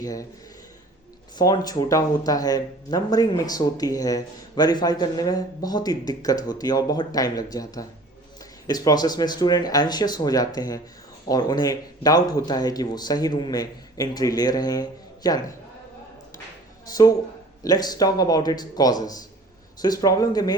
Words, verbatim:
है, फ़ॉन्ट छोटा होता है, नंबरिंग मिक्स होती है, वेरीफाई करने में बहुत ही दिक्कत होती है और बहुत टाइम लग जाता है। इस प्रोसेस में स्टूडेंट एंशियस हो जाते हैं और उन्हें डाउट होता है कि वो सही रूम में एंट्री ले रहे हैं या नहीं। So let's talk about it's causes. सो इस प्रॉब्लम के मेन